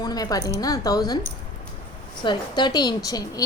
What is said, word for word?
மூணுமே பார்த்தீங்கன்னா thousand sorry thirty inch chain.